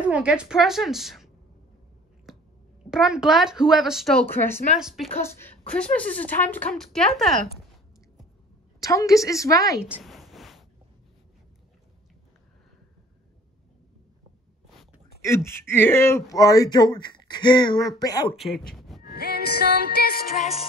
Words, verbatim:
Everyone gets presents. But I'm glad whoever stole Christmas, because Christmas is a time to come together. Tongus is right. It's if I don't care about it. In some distress.